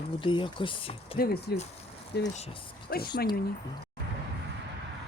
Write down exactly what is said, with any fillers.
Буде якось. Дивись, Люсь, дивись. Ось манюні.